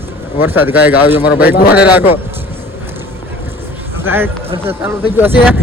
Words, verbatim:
વરસાદ કાંઈક આવ્યો મારો ભાઈ કોને રાખો. વરસાદ ચાલુ થઈ ગયો છે.